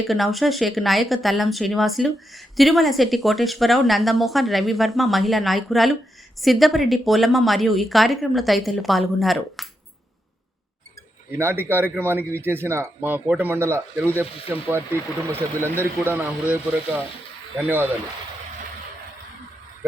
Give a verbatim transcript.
షేక్ నౌషద్, షేక్ నాయక్, తల్లం శ్రీనివాసులు, తిరుమల శెట్టి కోటేశ్వరరావు, నందమోహన్, రవివర్మ, మహిళా నాయకురాలు సిద్ధపరెడ్డి పోలమ్మ మరియు ఈ కార్యక్రమంలో తదితరులు పాల్గొన్నారు. ఈనాటి కార్యక్రమానికి విచ్చేసిన మా కోట మండల తెలుగుదేశం పార్టీ కుటుంబ సభ్యులందరికీ కూడా నా హృదయపూర్వక ధన్యవాదాలు.